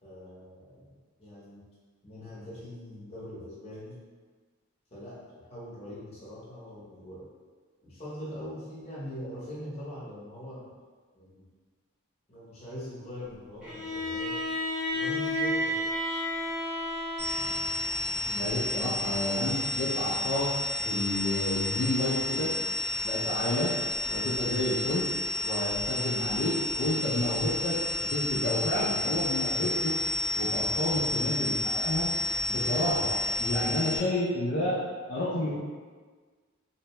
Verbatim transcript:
آه يعني منها دلوقتي الدوري الأسباني، فلا تحول رهيب بصراحة. والفضل الأول فيه يعني رافينيا طبعا، لأن هو يعني مش عايز يتغير من الوضع مش هيتغير، وهانز فليك طبعا. ده هي بصراحة هانز فليك أعطاه الجرين لايت كده، لا تعالى وتبقى زي الفل وهتخدم عليك وأنت بموهبتك تثبت ده. وفعلا هو بموهبته وبأرقامه السنة اللي بيحققها بصراحة يعني أنا شايف إن ده رقم